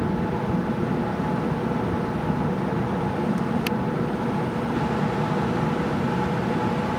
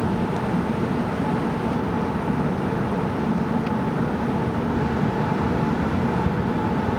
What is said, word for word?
(no speech)